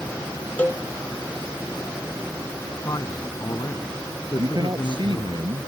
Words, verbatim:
Hi, already. The middle season